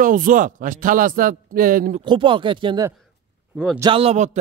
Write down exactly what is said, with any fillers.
uzoq. Mana shu Talasda qo'pol aytganda Jallobodda